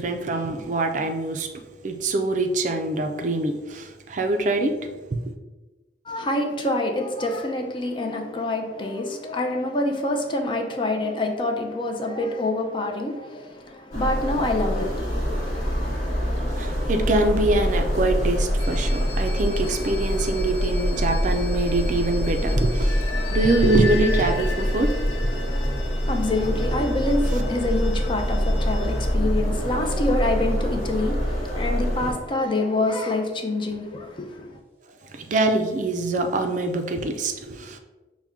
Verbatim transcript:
different from what I'm used to. It's so rich and uh, creamy. Have you tried it? I tried. It's definitely an acquired taste. I remember the first time I tried it, I thought it was a bit overpowering, but now I love it. It can be an acquired taste for sure. I think experiencing it in Japan made it even better. Do you usually travel for food? Absolutely. I believe food is a huge part of a travel experience. Last year I went to Italy and the pasta there was life changing. Italy is uh, on my bucket list.